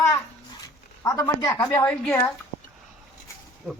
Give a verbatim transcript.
આ તો મને દેખા બે હોય ગયા